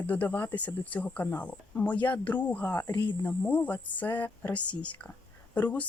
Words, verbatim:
додаватися до цього каналу. Моя друга рідна мова – це російська. Рус